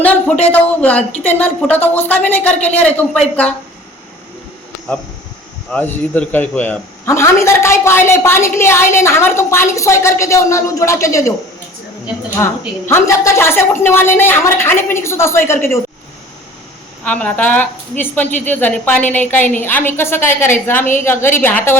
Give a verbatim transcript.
Null फूटे तो कितने नल फूटा तो उसका भी नहीं करके ले रहे तुम पाइप का। अब आज इधर काय को है आप? हम हम इधर काय को आए ले पानी के लिए आए ले ना, हमारे तुम पानी की सोई करके दो, नल जोड़ा के दे दो। हाँ हम जब तक यहाँ से उठने वाले नहीं, हमारे खाने पीने की सुद्धा सोय करके दो। आम्हाला आता वीस पंचवीस दिवस झाले पाणी नाही काही नाही, आम्ही कसं काय करायचं? आम्ही गरीब हातावर